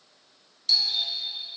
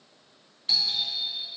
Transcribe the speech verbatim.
(no speech)